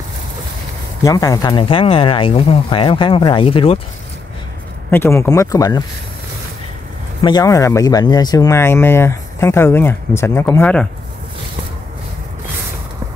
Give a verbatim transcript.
Giống thằng Thành này kháng rầy cũng khỏe, kháng rầy với virus. Nói chung cũng ít có bệnh lắm. Mấy giống này là bị bệnh xương mai tháng tư đó nha, mình xịt nó cũng hết rồi.